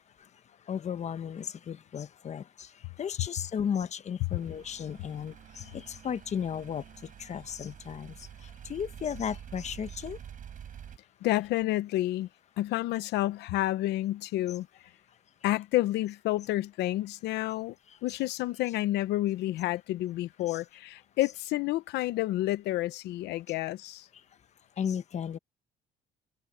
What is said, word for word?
Overwhelming is a good word for it. There's just so much information, and it's hard to know what to trust sometimes. Do you feel that pressure too? Definitely. I find myself having to actively filter things now, which is something I never really had to do before. It's a new kind of literacy, I guess. And you kind of